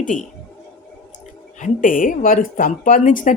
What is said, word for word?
అంటే వారు సంపాదించిన